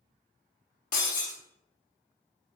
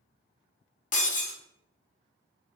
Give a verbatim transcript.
(no speech)